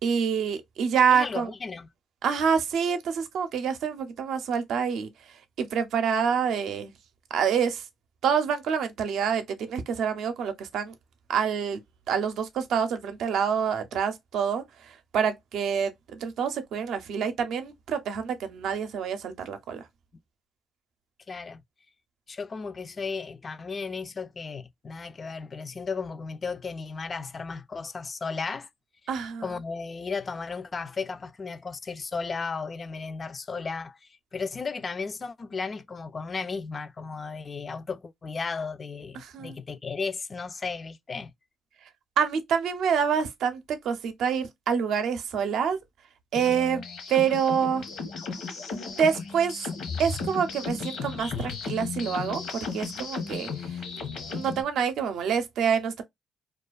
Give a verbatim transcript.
y, y Es ya algo con, bueno. ajá, sí, entonces como que ya estoy un poquito más suelta y, y preparada de, a- es, todos van con la mentalidad de te tienes que ser amigo con lo que están al, a los dos costados, al frente, al lado, atrás, todo, para que entre todos se cuiden la fila y también protejan de que nadie se vaya a saltar la cola. Claro. Yo como que soy también en eso que nada que ver, pero siento como que me tengo que animar a hacer más cosas solas, como Ajá. de ir a tomar un café, capaz que me da cosa ir sola o ir a merendar sola, pero siento que también son planes como con una misma, como de autocuidado, de, de Ajá. que te querés, no sé, ¿viste? A mí también me da bastante cosita ir a lugares solas, eh, pero después es como que me siento más tranquila si lo hago, porque es como que no tengo a nadie que me moleste, no está